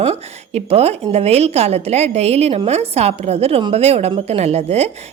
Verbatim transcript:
இப்போ இந்த வெயில் காலத்தில் டெய்லி நம்ம சாப்பிட்றது ரொம்பவே உடம்புக்கு நல்லது.